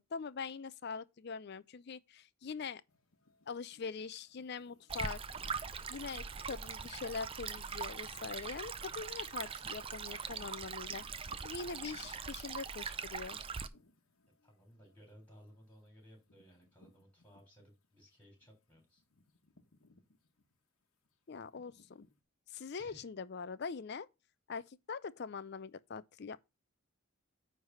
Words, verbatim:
ama ben yine sağlıklı görmüyorum. Çünkü yine alışveriş, yine mutfak, yine kadın bir şeyler temizliyor vesaire. Yani kadın yine tatil yapamıyor tam anlamıyla. Ama yine bir iş peşinde koşturuyor. Tamam da görev dağılımı da ona göre yapılıyor yani. Kadını mutfağa hapsedip biz keyif çatmıyoruz. Ya olsun. Sizin için de bu arada yine erkekler de tam anlamıyla tatil yap